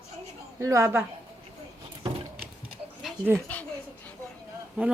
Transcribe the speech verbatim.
일로 와봐. 네.